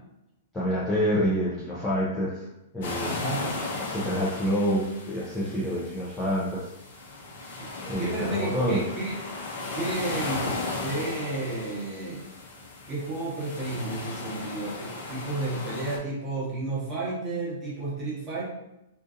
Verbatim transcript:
También a Terry, el King of Fighters, el Eternal Flow, que ya sé si lo de Final Fantasy. Eh, Espérate, ¿qué, qué, qué, qué, qué juego preferís en ese sentido? ¿Tipos de pelea tipo King of Fighter, tipo Street Fighter?